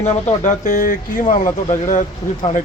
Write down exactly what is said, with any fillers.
ਨਾਮ ਤੁਹਾਡਾ ਤੇ ਕੀ ਮਾਮਲਾ ਤੁਹਾਡਾ ਜਿਹੜਾ ਤੁਸੀਂ ਥਾਣੇ